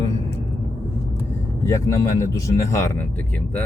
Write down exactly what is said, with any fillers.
як на мене, дуже негарним таким. Так?